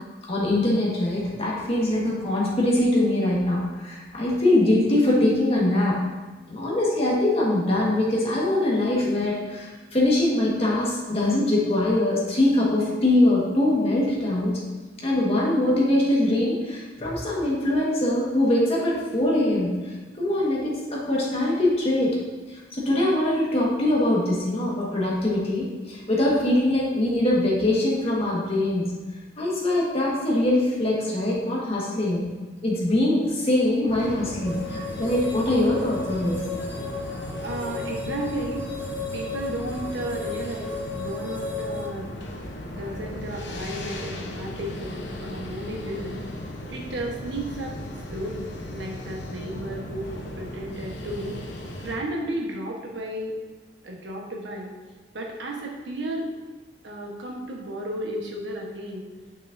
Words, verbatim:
on internet, right? That feels like a conspiracy to me right now. I feel guilty for taking a nap. Honestly, I think I'm done because I want a life where finishing my task doesn't require three cup of tea or two meltdowns and one motivational dream from some influencer who wakes up at four a m. Come on, like it's a personality trait. So today I wanted to talk to you about this, you know, about productivity without feeling like we need a vacation from our brains. I swear that's the real flex, right? Not hustling. It's being sane while hustling. Like, what are your thoughts on this? Uh, exactly. People don't uh, realize burnout uh, doesn't uh, arrive article only when it uh, sneaks up slowly, like that neighbor who pretended to randomly dropped by uh, dropped by, but as a clear uh, come to borrow a sugar again.